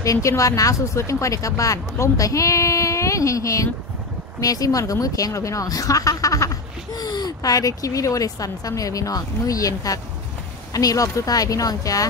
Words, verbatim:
เล่นจนว่าหนาวสุดๆจังค่อยได้กลับบ้านลมก็แห้งแห้งแม่ซิมอนกับมือแข็งเราพี่น้องถ่ายได้คลิปวิดีโอได้สั่นซ้ำเลยพี่น้องมือเย็นครับอันนี้รอบสุดท้ายพี่น้องจ้า